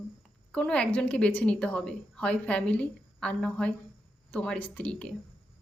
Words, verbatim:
কোনো একজনকে বেছে নিতে হবে, হয় ফ্যামিলি আর না হয় তোমার স্ত্রীকে।